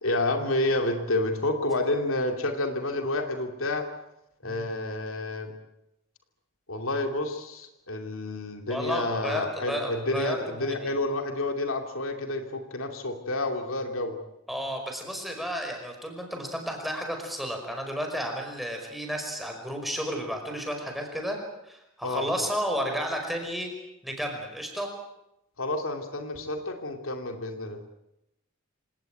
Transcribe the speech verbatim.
يا عم هي بت بتفك وبعدين تشغل دماغ الواحد وبتاع. آه والله بص والله الدنيا غيرت حل... غير- الدنيا غيرت الدنيا مودي. حلوه، الواحد يقعد يلعب شويه كده يفك نفسه وبتاع ويغير جو. اه بس بص بقى، يعني طول ما انت مستمتع هتلاقي حاجه تفصلك. انا دلوقتي عامل في ناس على الجروب الشغل بيبعتوا لي شويه حاجات كده، اه هخلصها وارجع لك تاني ايه نكمل قشطه. خلاص انا مستني رسالتك ونكمل باذن الله.